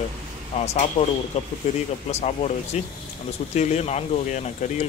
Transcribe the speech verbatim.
சாப்பாடு ஒரு கப்பு பெரிய கப்பில் சாப்பாடு வச்சு அந்த சுற்றிலையும் நான்கு வகையான கறிகள்